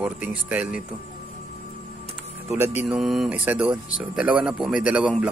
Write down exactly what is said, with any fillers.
Porting style nito. Tulad din nung isa doon. So dalawa na po, may dalawang block.